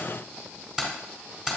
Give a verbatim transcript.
(no speech)